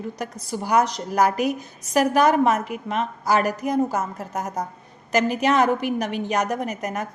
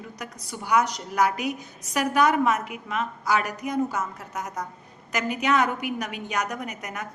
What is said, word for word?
મૃતક સુભાષ લાટે સરદાર માર્કેટમાં આડતિયાનું કામ કરતા હતા. તેમને ત્યાં આરોપી નવીન યાદવ અને તેના